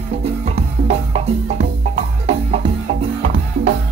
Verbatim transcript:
(no speech)